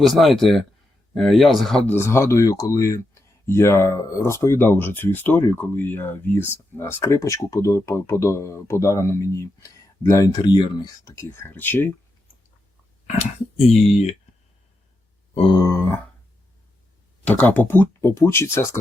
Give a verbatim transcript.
Ви знаєте, я згадую, коли я розповідав вже цю історію, коли я віз скрипочку, подарену мені для інтер'єрних таких речей. І е, така попутчиця сказала,